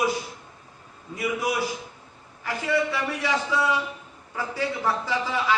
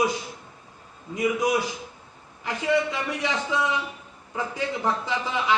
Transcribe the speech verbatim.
निर्दोष असे कमी जास्त प्रत्येक भक्ताचा